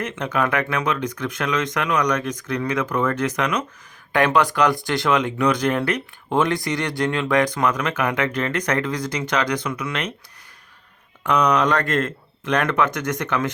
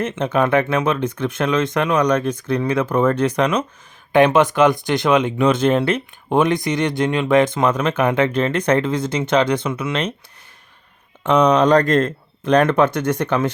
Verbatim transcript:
నా contact number డిస్క్రిప్షన్లో ఇస్తాను, అలాగే స్క్రీన్ మీద ప్రొవైడ్ చేస్తాను. టైంపాస్ కాల్స్ చేసే వాళ్ళు ఇగ్నోర్ చేయండి. ఓన్లీ సీరియస్ జెన్యూన్ బయర్స్ మాత్రమే కాంటాక్ట్ చేయండి. సైట్ విజిటింగ్ ఛార్జెస్ ఉంటున్నాయి, అలాగే ల్యాండ్ పర్చేజ్ చేసే కమిషన్